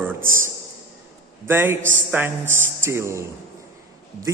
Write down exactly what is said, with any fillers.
They stand still.